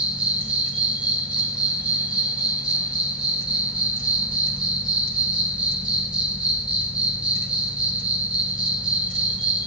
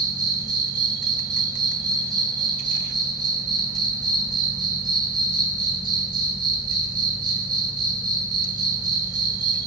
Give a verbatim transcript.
(no speech)